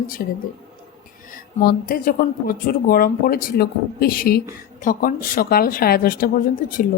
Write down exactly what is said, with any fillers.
ছেড়ে দেয়। মধ্যে যখন প্রচুর গরম পড়েছিল খুব বেশি, তখন সকাল সাড়ে দশটা পর্যন্ত ছিল।